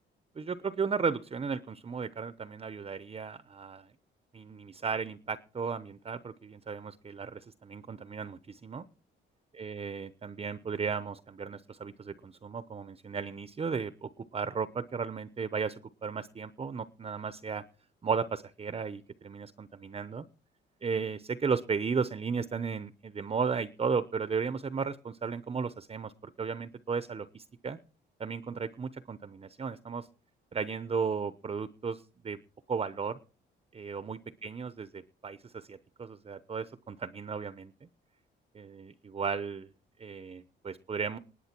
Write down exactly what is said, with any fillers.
Pues yo creo que una reducción en el consumo de carne también ayudaría a minimizar el impacto ambiental, porque bien sabemos que las reses también contaminan muchísimo. Eh, también podríamos cambiar nuestros hábitos de consumo, como mencioné al inicio, de ocupar ropa que realmente vayas a ocupar más tiempo, no nada más sea moda pasajera y que termines contaminando. Eh, sé que los pedidos en línea están en en de moda y todo, pero deberíamos ser más responsable en cómo los hacemos, porque obviamente toda esa logística también contrae mucha contaminación. Estamos trayendo productos de poco valor, eh, o muy pequeños desde países asiáticos, o sea, todo eso contamina obviamente. Eh, igual, eh, pues podríamos